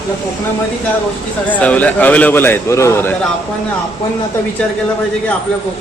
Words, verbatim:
कोकणामध्ये त्या गोष्टी सगळ्या अवेलेबल आहेत. बरोबर आहे. तर आपण आपण आता विचार केला पाहिजे की आपल्या